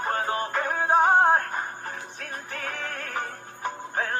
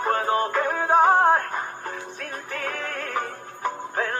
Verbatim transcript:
puedo quedar sin ti.